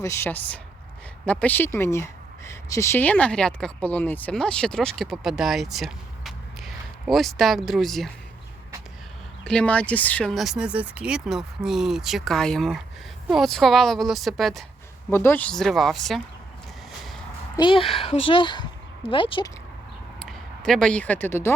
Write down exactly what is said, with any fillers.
весь час. Напишіть мені, чи ще є на грядках полуниця? В нас ще трошки попадається. Ось так, друзі. Кліматіс ще в нас не зацквітнув? Ні, чекаємо. Ну, от сховала велосипед, бо дощ зривався. І вже вечір. Треба їхати додому.